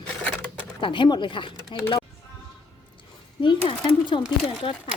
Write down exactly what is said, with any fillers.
ตัดให้หมดเลยค่ะให้ลบนี่ค่ะท่านผู้ชมพี่เดือนก็ตัด